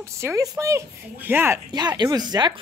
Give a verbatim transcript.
Seriously? Yeah, yeah, it was that